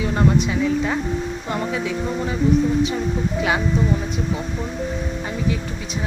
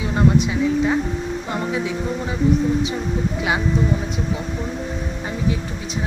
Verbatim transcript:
আমার চ্যানেলটা। তো আমাকে দেখেও মনে হয় বুঝতে পারছো আমি খুব ক্লান্ত মনে হচ্ছে, কখন আমি গিয়ে একটু বিছানা